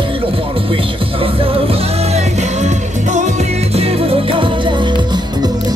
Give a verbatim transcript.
You don't want to waste your time.